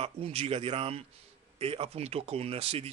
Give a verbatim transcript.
un giga di RAM e appunto con sedici